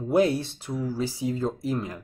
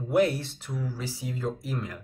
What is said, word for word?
ways to receive your email.